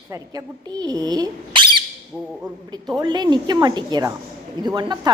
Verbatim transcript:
சரிக்கா குட்டி இப்படி தோல்லே நிற்க மாட்டேங்கிறான். இது ஒன்றா